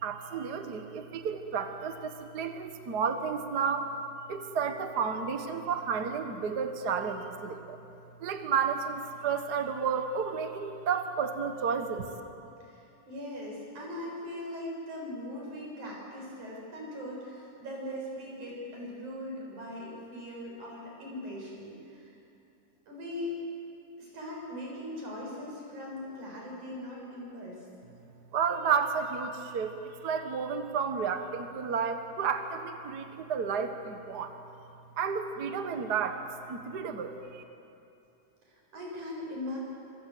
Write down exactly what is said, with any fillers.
Absolutely. If we can practice discipline in small things now, it set the foundation for handling bigger challenges later, like managing stress at work or making tough personal choices. Yes, and I feel like the more we practice self control, the less we get ruled by fear or impatience. We start making choices from clarity, not impulse. Well, that's a huge shift. It's like moving from reacting to life to actively creating the life we want. And the freedom in that is incredible. I can imagine